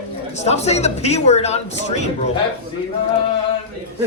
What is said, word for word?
Stop saying the P word on stream, bro.